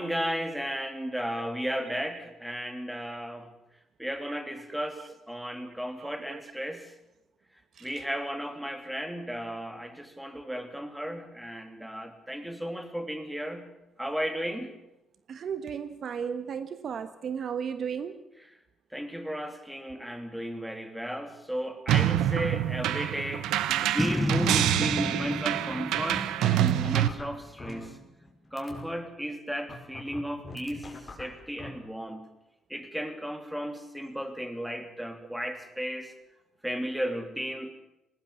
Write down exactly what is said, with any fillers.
Guys, and uh, we are back, and uh, we are gonna discuss on comfort and stress. We have one of my friend. Uh, I just want to welcome her, and uh, thank you so much for being here. How are you doing? I'm doing fine. Thank you for asking. How are you doing? Thank you for asking. I'm doing very well. So I would say every day we move between moments of comfort and moments of stress. Comfort is that feeling of ease, safety, and warmth. It can come from simple things like uh, quiet space, familiar routine,